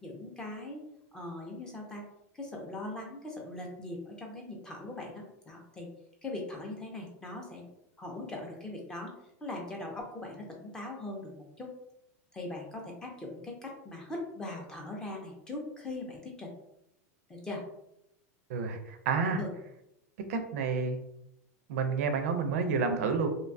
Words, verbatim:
những cái, ờ, giống như, sao ta, cái sự lo lắng, cái sự lệch nhịp ở trong cái nhịp thở của bạn á. Đó, thì cái việc thở như thế này nó sẽ hỗ trợ được cái việc đó, nó làm cho đầu óc của bạn nó tỉnh táo hơn được một chút. Thì bạn có thể áp dụng cái cách mà hít vào thở ra này trước khi bạn thuyết trình, được chưa? Ừ, à, Ừ. cái cách này mình nghe bạn nói mình mới vừa làm thử luôn.